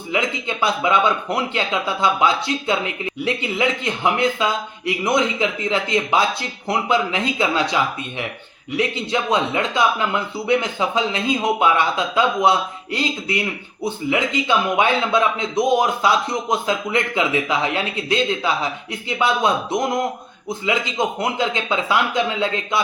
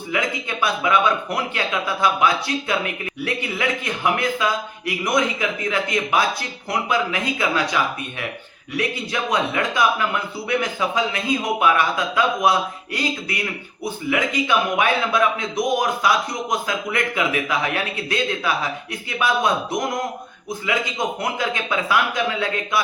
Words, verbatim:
लड़की के पास बराबर फोन किया करता था बातचीत करने के लिए, लेकिन लड़की हमेशा इग्नोर ही करती रहती है, बातचीत फोन पर नहीं करना चाहती है। लेकिन जब वह लड़का अपना मंसूबे में सफल नहीं हो पा रहा था, तब वह एक दिन उस लड़की का मोबाइल नंबर अपने दो और साथियों को सर्कुलेट कर देता है, यानी कि दे देता है। इसके बाद वह दोनों उस लड़की को फोन करके परेशान करने लगे।